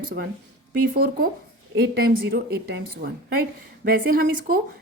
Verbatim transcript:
One, P four को eight times zero eight times one, right. वैसे हम इसको